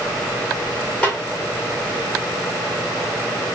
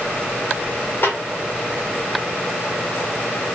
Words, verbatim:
(no speech)